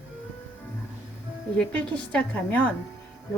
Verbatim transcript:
이게 끓기 시작하면